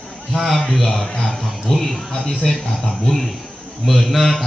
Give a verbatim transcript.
ถ้าเบื่อการทำบุญปฏิเสธการทำบุญเหมือนหน้า